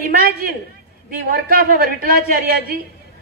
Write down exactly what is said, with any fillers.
Imagine the work of our Vittalacharyaji